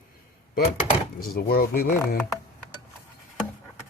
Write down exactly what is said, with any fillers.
But this is the world we live in.